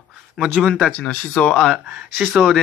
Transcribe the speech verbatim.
もう自分たちの思想、あ、思想で